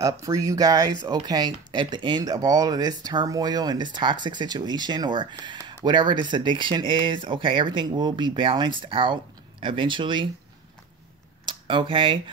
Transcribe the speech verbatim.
up for you guys, okay? At the end of all of this turmoil and this toxic situation or whatever this addiction is, okay? Everything will be balanced out eventually, okay?